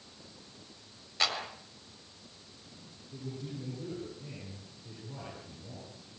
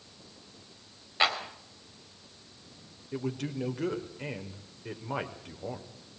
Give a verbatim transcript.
It would do no good, and it might do harm.